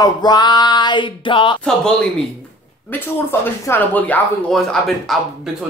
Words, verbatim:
a ride to bully me. Bitch, who the fuck is you trying to bully? I've been going, I've been, I've been told